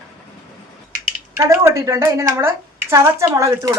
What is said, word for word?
കടുക് പൊട്ടിയിട്ടുണ്ട്. ഇനി നമ്മൾ ചതച്ച മുളക് ഇട്ട് കൊടുക്കും.